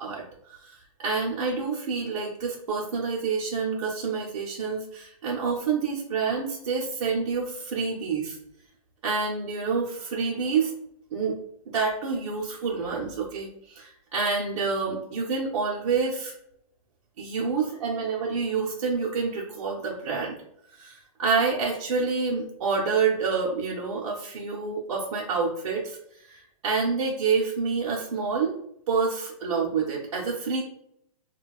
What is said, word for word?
art. And I do feel like this personalization, customizations, and often these brands they send you freebies, and you know freebies, mm, that too useful ones, okay. And um, you can always use, and whenever you use them you can recall the brand. I actually ordered, uh, you know, a few of my outfits, and they gave me a small purse along with it as a free.